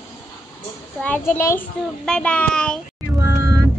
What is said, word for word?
So until next, bye bye everyone.